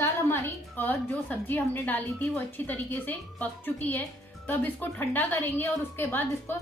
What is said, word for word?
दाल हमारी और जो सब्जी हमने डाली थी वो अच्छी तरीके से पक चुकी है। तो अब इसको ठंडा करेंगे और उसके बाद इसको